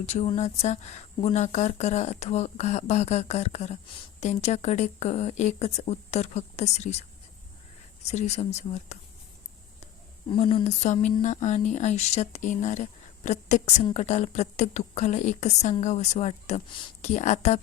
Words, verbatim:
जीवनाचा गुणाकार करा अथवा घा भागाकार करा. त्यांच्याकडे क एकच उत्तर फक्त श्री श्री स्वामी समर्थ. म्हणून स्वामींना आणि आयुष्यात येणाऱ्या प्रत्येक संकटाला, प्रत्येक दुःखाला एकच सांगावंसं वाटतं की आता